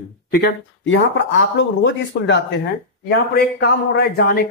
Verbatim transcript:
ठीक है। यहाँ पर आप लोग रोज स्कूल जाते हैं, यहाँ पर एक काम हो रहा है जाने